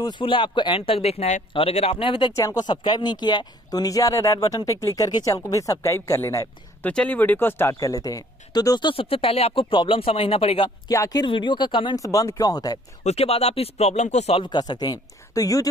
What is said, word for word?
Useful है, आपको and तक देखना है। और अगर आपने अभी तक चैनल को सब्सक्राइब नहीं किया है तो नीचे आ रहे रेड बटन पे क्लिक करके चैनल को भी सब्सक्राइब कर लेना है। तो चलिए वीडियो को स्टार्ट कर लेते हैं। तो दोस्तों सबसे पहले आपको प्रॉब्लम समझना पड़ेगा कि आखिर वीडियो का कमेंट्स बंद क्यों होता है, उसके बाद आप इस प्रॉब्लम को सॉल्व कर सकते हैं। तो यूट्यूब